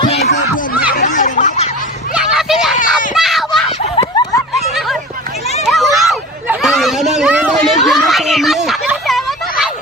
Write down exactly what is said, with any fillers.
เพื่อนเพื่อนเพื่อนไม่ได้นะครับยังมาพี่ยังตบหน้าวะได้แล้วได้แล้วได้แล้ว